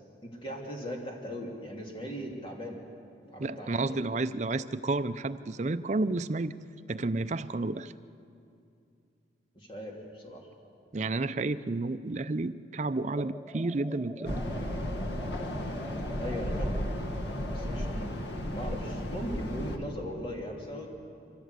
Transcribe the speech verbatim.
انتوا كده حاطين الزمالك تحت قوي، يعني الاسماعيلي تعبان تعبان لا انا تعبان. قصدي لو عايز لو عايز تقارن حد بالزمالك قارنه بالاسماعيلي، لكن ما ينفعش تقارنه بالاهلي. مش عارف بصراحه. يعني انا شايف انه الاهلي كعبه اعلى بكتير جدا من الزمالك. ايوه انا فاهم، بس مش ما اعرفش، ممكن من وجهه نظر والله يعني، بس أنا